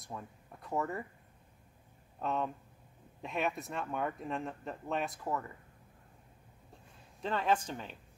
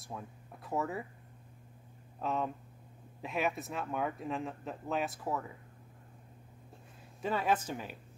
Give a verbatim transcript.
this one, a quarter. Um, the half is not marked, and then the, the last quarter. Then I estimate.